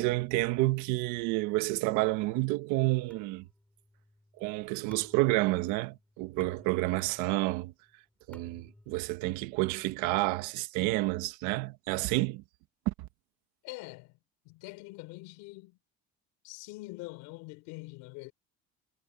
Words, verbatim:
eu entendo que vocês trabalham muito com, com a questão dos programas, né? O, pro- a programação, então você tem que codificar sistemas, né? É assim? É, tecnicamente sim e não, é um depende, na verdade.